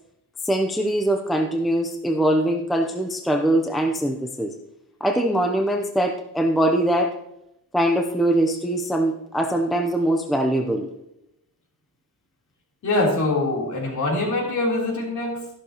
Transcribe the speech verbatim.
centuries of continuous evolving cultural struggles and synthesis. I think monuments that embody that kind of fluid history some, are sometimes the most valuable. Yeah, so any monument you're visiting next?